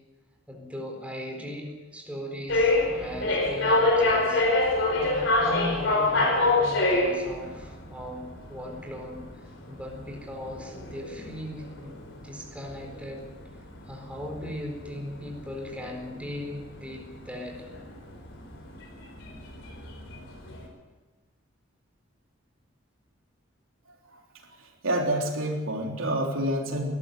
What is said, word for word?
though I read stories where people uh, earn more because of um, workload, but because they feel disconnected. Uh, how do you think people can deal with that? Yeah, that's great point. Uh, freelancer